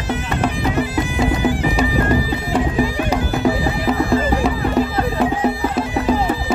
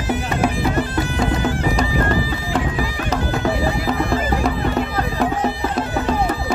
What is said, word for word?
(no speech)